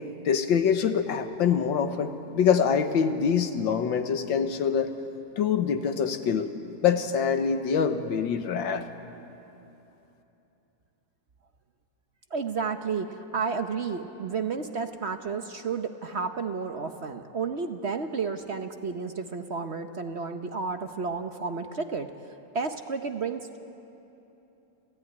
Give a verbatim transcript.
Test cricket should happen more often because I feel these long matches can show the true depth of skill, but sadly they are very rare. Exactly, I agree. Women's test matches should happen more often. Only then players can experience different formats and learn the art of long format cricket. Test cricket brings